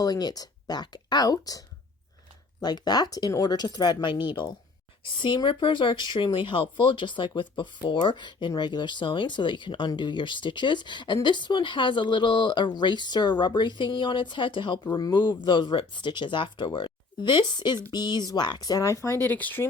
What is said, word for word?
pulling it back out like that in order to thread my needle. Seam rippers are extremely helpful, just like with before in regular sewing, so that you can undo your stitches. And this one has a little eraser rubbery thingy on its head to help remove those ripped stitches afterwards. This is beeswax, and I find it extremely